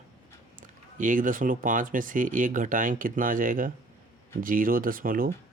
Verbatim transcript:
एक दशमलव पाँच में से एक घटाएं कितना आ जाएगा, जीरो दशमलव